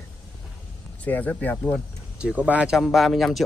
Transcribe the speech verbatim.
Xe rất đẹp luôn. Chỉ có ba trăm ba mươi lăm triệu.